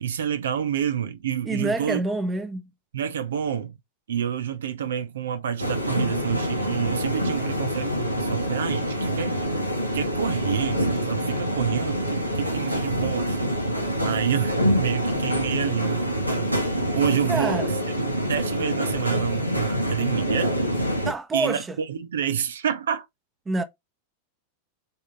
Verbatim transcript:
isso é legal mesmo. E, e, e não juntou, é que é bom mesmo? Não é que é bom? E eu juntei também com a parte da corrida, assim, eu achei que... Eu sempre tinha um preconceito com o pessoal. Falei, ah, gente, que quer, quer correr, você só fica correndo, o que tem isso de bom, assim? Aí eu meio que queimei ali. Hoje eu Cara... vou sete vezes na semana na academia. Tá, poxa! E corro três. Não.